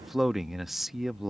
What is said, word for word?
floating in a sea of light.